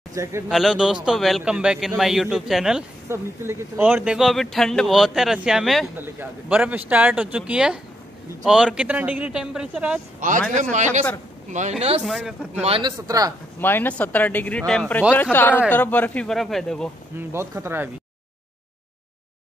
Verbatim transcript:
Hello दोस्तों, welcome back in my YouTube channel. और देखो अभी ठंड बहुत है, रसिया में बर्फ स्टार्ट हो चुकी है। और कितना डिग्री टेम्परेचर आज? आज है माइनस माइनस माइनस सत्रह माइनस सत्रह डिग्री टेम्परेचर। चारों तरफ बर्फ ही बर्फ है। देखो बहुत खतरा है अभी।